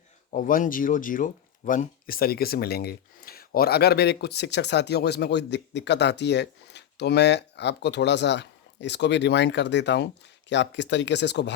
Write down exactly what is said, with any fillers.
और one zero zero one इस तरीके से मिलेंगे। और अगर मेरे कुछ शिक्षक साथियों को इसमें कोई दिक्कत आती है तो मैं आपको थोड़ा सा इसको भी रिमाइंड कर देता हूँ कि आप किस तरीके से इसको